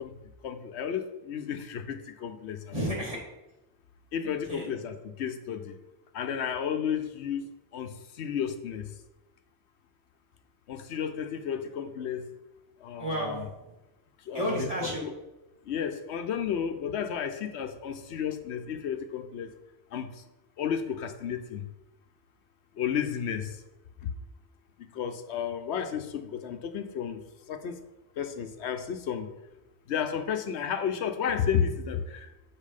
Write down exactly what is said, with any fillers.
compl- I always use inferiority complex as inferiority complex as the case study, and then I always use unseriousness, unseriousness, inferiority complex. Uh, Wow. to, Your own uh, is the, harsh. the, yes, I don't know, but that's how I see it as unseriousness, inferiority complex. I'm s- always procrastinating or laziness because uh, why I say so because I'm talking from certain persons. I have seen some. There are some person I have. In short, why I say this is that